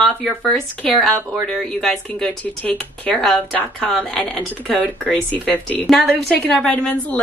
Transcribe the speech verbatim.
Off your first Care of order, you guys can go to take care of dot com and enter the code Gracie fifty. Now that we've taken our vitamins,